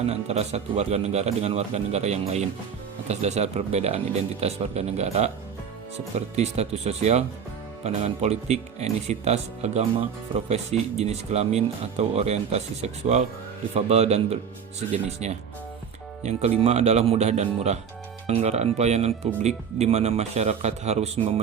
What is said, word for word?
antara satu warga negara dengan warga negara yang lain atas dasar perbedaan identitas warga negara seperti status sosial, pandangan politik, etnisitas, agama, profesi, jenis kelamin atau orientasi seksual, difabel dan sejenisnya. Yang kelima adalah mudah dan murah. Penyelenggaraan pelayanan publik di mana masyarakat harus memenuhi